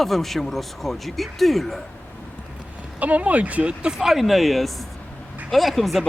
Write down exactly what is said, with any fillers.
Paweł się rozchodzi i tyle. A momencie, to fajne jest. A jaką zabawę?